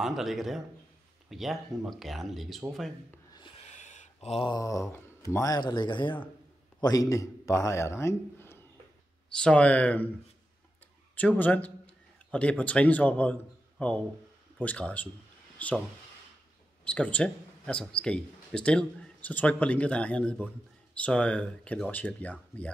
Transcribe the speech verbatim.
Maren, der ligger der. Og ja, hun må gerne ligge i sofaen. Og Maja, der ligger her. Og egentlig bare er der, ikke? Så øh, tyve procent. Og det er på træningsophold og på skræddersy. Så skal du til, altså skal I bestille, så tryk på linket der hernede i bunden. Så øh, kan vi også hjælpe jer med jer.